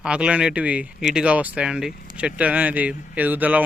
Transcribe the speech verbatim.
ఆకులు అనేటివి నీట్గా వస్తాయండి. చెట్టు అనేది ఎదుగుదల